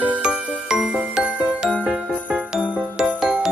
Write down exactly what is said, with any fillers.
(no speech)